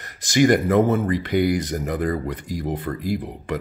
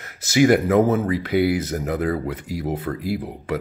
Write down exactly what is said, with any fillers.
See that no one repays another with evil for evil, but